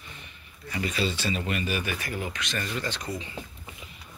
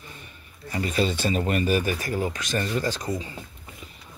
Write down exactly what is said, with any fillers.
And because it's in the window, they take a little percentage, but that's cool.